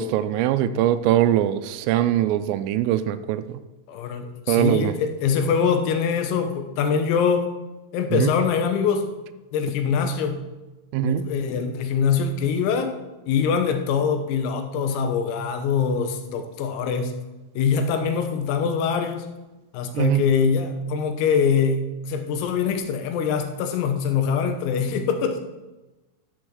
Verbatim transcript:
torneos y todo, todos los, sean los domingos, me acuerdo. Ahora, Todos los, sí, do- e- ese juego tiene eso. También yo empezaron Ujú, a ir amigos del gimnasio, el, ujú. eh, el- el gimnasio al que iba, y iban de todo, pilotos, abogados, doctores, y ya también nos juntamos varios, hasta Ujú. que ya como que se puso bien extremo, ya hasta se, eno- se enojaban entre ellos.